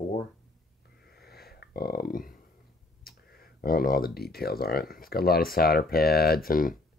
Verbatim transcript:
four. Um, I don't know all the details on it. It's got a lot of solder pads and